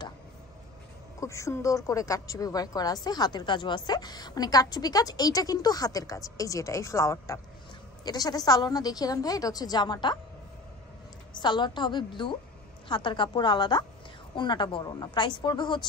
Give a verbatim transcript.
কাজটা খুব সুন্দর করে কাটচুপি ওয়ার্ক করা আছে, হাতের কাজও আছে, মানে কাটচুপি কাজ। এইটা কিন্তু হাতের কাজ, এই যে এটা এই ফ্লাওয়ারটা, এটার সাথে সালোয়ারটা দেখিয়ে দেন ভাই। এটা হচ্ছে জামাটা, সালোয়ারটা হবে ব্লু, হাতার কাপড় আলাদা, ওন্নাটা বড় ওন্না। প্রাইস পড়বে হচ্ছে